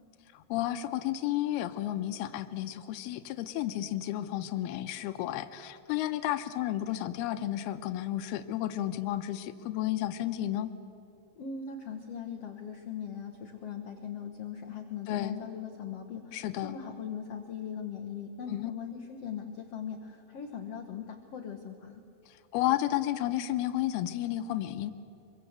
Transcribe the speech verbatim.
我啊试过听轻音乐和用冥想 app 练习呼吸，这个间歇性肌肉放松没试过哎。那压力大时总忍不住想第二天的事儿，更难入睡。如果这种情况持续，会不会影响身体呢？嗯，那长期压力导致的失眠啊，确实会让白天没有精神，还可能增加焦对，虑和小毛病，是的，这个还会影响记忆力和免疫力。那你更关嗯，心身体的哪些方面，还是想知道怎么打破这个循环啊？我啊最担心长期失眠会影响记忆力或免疫